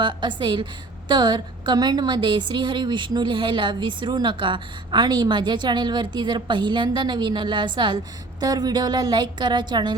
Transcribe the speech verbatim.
असेल तर कमेंटमध्ये श्रीहरी विष्णू लिहायला विसरू नका। आणि माझ्या चॅनेलवरती जर पहिल्यांदा नवीन आला असाल तर व्हिडिओला लाईक करा, चॅनल